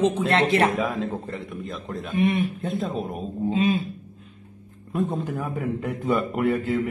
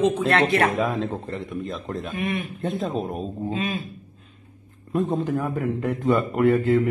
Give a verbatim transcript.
gukunyangira nego kwira gitumi gia kurira ya ndagoro uguo no igwa muthenya wa mbere ndetua uria ngi